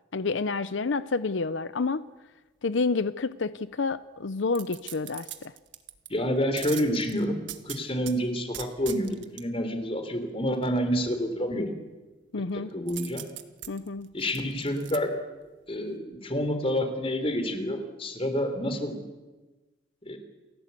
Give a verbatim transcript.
Hani bir enerjilerini atabiliyorlar ama dediğin gibi kırk dakika zor geçiyor derste. Yani ben şöyle düşünüyorum. kırk sene önce sokakta oynuyorduk. Enerjimizi atıyorduk. Ona rağmen aynı sırada oturamıyordum. kırk dakika boyunca. Hı hı. E şimdiki çocuklar e, çoğunlukla vaktini evde geçiriyor. Sırada nasıl